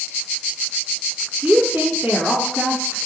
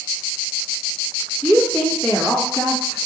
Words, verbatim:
Do you think they are all stuffed?